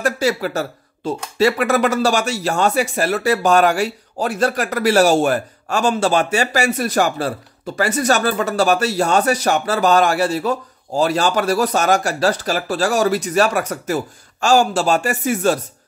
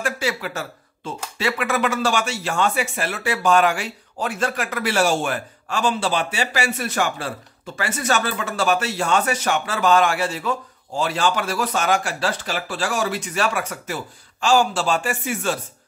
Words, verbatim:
Tape cutter, तो tape cutter button दबाते हैं, यहां से एक सेलो टेप बाहर आ गई और इधर कटर भी लगा हुआ है। अब हम दबाते हैं पेंसिल शार्पनर, तो पेंसिल शार्पनर बटन दबाते हैं, यहां से शार्पनर बाहर आ गया देखो, और यहां पर देखो सारा डस्ट कलेक्ट हो जाएगा और भी चीजें आप रख सकते हो। अब हम दबाते हैं सीजर्स,